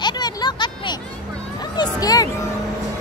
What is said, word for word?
Edwin, look at me. Don't be scared.